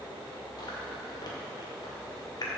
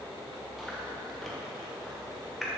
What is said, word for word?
(no speech)